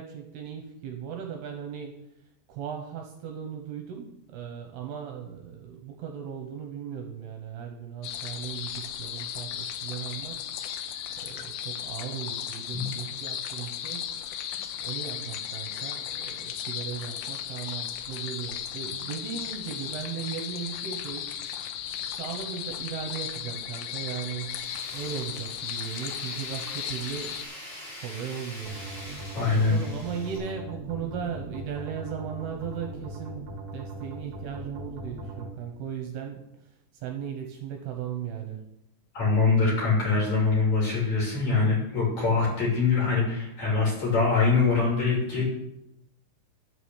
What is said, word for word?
Gerçekten iyi fikir. Bu arada ben hani koa hastalığını duydum ee, ama bu kadar olduğunu bilmiyordum yani. Her gün hastaneye gidip oksijen almak e, çok ağır olur. Bir yaptığım şey onu yapmaktansa e, sigara yapmak daha mantıklı geliyor. E, dediğiniz gibi ben de yerine bir şey sağlıklı irade yapacak kanka yani öyle olacak gibi geliyor. Çünkü başka türlü kolay olmuyor. Aynen. Ama yine bu konuda ilerleyen zamanlarda da kesin desteğine ihtiyacım olur diye düşünüyorum kanka. O yüzden seninle iletişimde kalalım yani. Tamamdır kanka, her zaman ulaşabilirsin. Yani bu koah dediğim gibi hani her hastada aynı oranda etki